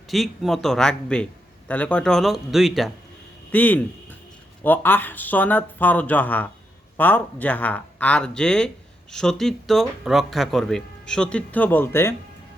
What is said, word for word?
ঠিক মতো রাখবে, তাহলে কয়টা হলো? দুইটা। তিন, ও আহসানাত ফারজাহা, ফারজাহা, আর যে সতীত্ব রক্ষা করবে। সতীত্ব বলতে